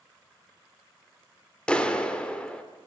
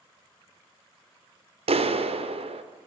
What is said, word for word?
(no speech)